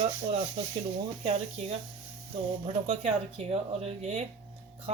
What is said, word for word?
और आसपास के लोगों का ख्याल रखिएगा, तो बड़ों का ख्याल रखिएगा। और ये